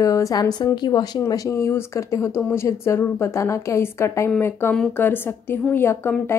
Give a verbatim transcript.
Samsung की washing machine use करते हो तो मुझे ज़रूर बताना, क्या इसका टाइम मैं कम कर सकती हूँ या कम टाइम